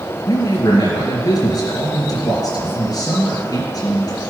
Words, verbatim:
You may remember the business called into Boston in the summer of eighteen twenty.